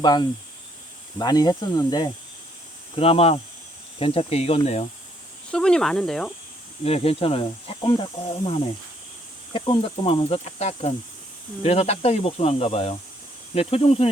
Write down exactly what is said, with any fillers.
반 많이 했었는데 그나마 괜찮게 익었네요. 수분이 많은데요? 네, 괜찮아요. 새콤달콤하네. 새콤달콤하면서 딱딱한. 음. 그래서 딱딱이 복숭아인가 봐요. 근데 초중순이